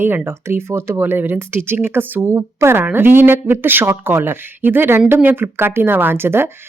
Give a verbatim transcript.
കണ്ടോ three fourth പോലെ വരും. സ്റ്റിച്ചിങ് ഒക്കെ സൂപ്പർ ആണ്. വി നെക്ക് വിത്ത് ഷോർട്ട് കോളർ. ഇത് രണ്ടും ഞാൻ ഫ്ലിപ്കാർട്ടിൽ നിന്നാണ് വാങ്ങിച്ചത്.